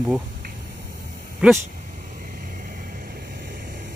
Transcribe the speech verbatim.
Bu. Plus.